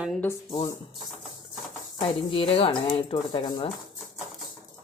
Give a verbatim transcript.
രണ്ട് സ്പൂൺ കരിഞ്ജീരകമാണ് ഞാൻ ഇട്ട് കൊടുത്തേക്കുന്നത്.